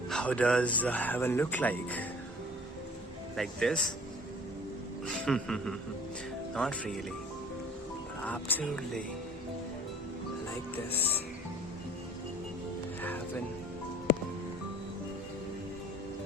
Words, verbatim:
How does heaven look like? Like this? Not really, but absolutely like this. Heaven.